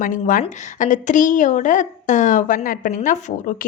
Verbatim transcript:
பண்ணிங்க ஒன், அந்த த்ரீயோட ஒன் ஆட் பண்ணிங்கன்னா ஃபோர். ஓகே,